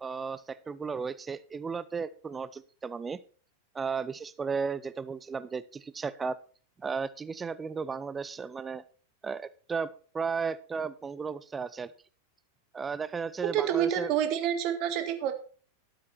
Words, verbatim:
Sector গুলো রয়েছে এগুলাতে একটু নজর দিতাম আমি। আহ, বিশেষ করে যেটা বলছিলাম যে চিকিৎসা খাত, আহ, চিকিৎসা খাতে কিন্তু বাংলাদেশ মানে আহ, একটা প্রায় একটা ভঙ্গুর অবস্থায় আছে আর কি। আহ, দেখা যাচ্ছে যে কিন্তু তুমি তো বাংলাদেশের। দুই দিনের জন্য যদি